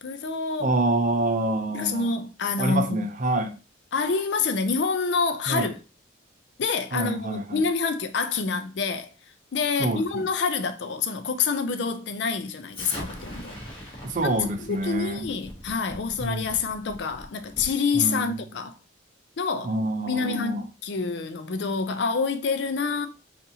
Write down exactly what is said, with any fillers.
ぶどう、なんかそあの、ああ、ありますね。の、はありますよね。日本のい。はい。春。で、あの、はいはいはい。南半球秋なんで、で、日本のそうですね。春だと、その国産のブドウってないじゃないですか、ほとんど。まあ、そうですその時ね。に、はい、オーストラリアうん。産とか、なんかチリ産とうん。かあの南半あ。球のブドウが、あ、置いてるな